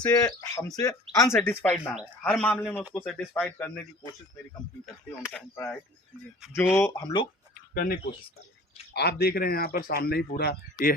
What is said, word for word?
से हमसे अनसेटिस्फाइड ना रहे, हर मामले में उसको सेटिस्फाइड करने की कोशिश मेरी कंपनी करती है ऑन टाइम प्राइस, जो हम लोग करने की कोशिश कर रहे हैं। आप देख रहे हैं यहाँ पर सामने ही पूरा ये